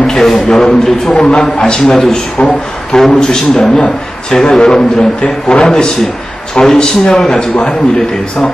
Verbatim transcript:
이렇게 여러분들이 조금만 관심 가져주시고 도움을 주신다면 제가 여러분들한테 보란듯이 저희 신념을 가지고 하는 일에 대해서